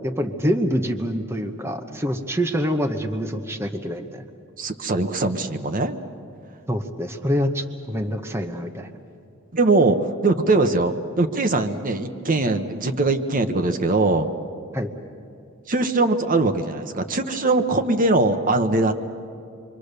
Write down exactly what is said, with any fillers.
やっぱり全部自分というか、すごい駐車場まで自分で掃除しなきゃいけないみたいな。す草に草むしりもね。そうですね。それはちょっとめんどくさいな、みたいな。でも、でも例えばですよ。でも、K さんね、一軒家、実家が一軒家ってことですけど、はい。駐車場もあるわけじゃないですか。駐車場も込みでのあの値段